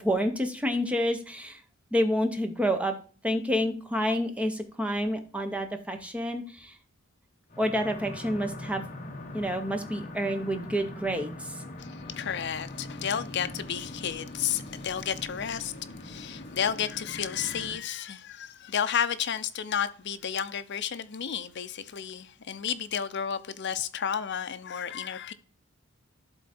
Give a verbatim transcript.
born to strangers. They won't grow up thinking crying is a crime on that affection, or that affection must have, you know, must be earned with good grades. Correct. They'll get to be kids. They'll get to rest. They'll get to feel safe. They'll have a chance to not be the younger version of me, basically. And maybe they'll grow up with less trauma and more inner peace.